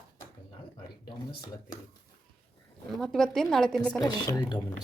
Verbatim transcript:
ನಾಳೆ ಮಾಡಿ ಡಾಮಿನಸ್ ಎಲ್ಲ ತೆಗಿ. ಮತ್ತು ಇವತ್ತೇನು ನಾಳೆ ತಿನ್ಬೇಕಂದ್ರೆ ಸ್ಪೆಷಲ್ ಡಾಮಿನಸ್